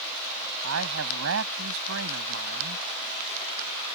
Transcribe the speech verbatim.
I have wrapped this brain of mine